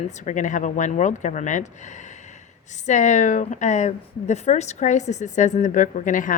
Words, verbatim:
We're going to have a one world government. So uh, the first crisis, it says in the book, we're going to have